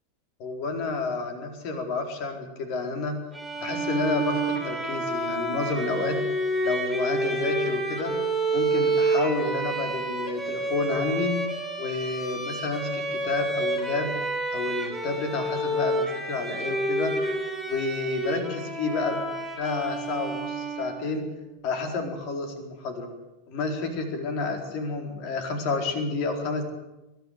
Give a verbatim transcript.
هو أنا عن نفسي ما باعرفش أعمل كده، يعني أنا باحس إن أنا بافقد تركيزي، يعني معظم الأوقات لو هاجي أذاكر وكده ممكن أحاول إن أنا أبعد التليفون عني، ومثلًا أمسك الكتاب أو اللاب أو التابلت على حسب بقى باذاكر على إيه وكده، وباركّز فيه بقى ساعة، ساعة ونُص، ساعتين، على حسب ما أخلّص المحاضرة. أمّال فكرة إن أنا أقسّمهم آآ خمسة وعشرين دقيقة وخمس